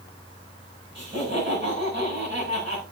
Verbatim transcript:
(no speech)